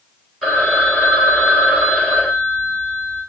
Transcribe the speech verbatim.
(no speech)